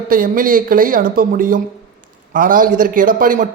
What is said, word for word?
எம்எல்ஏக்களை அனுப்ப முடியும். ஆனால் இதற்கு எடப்பாடி மட்டும்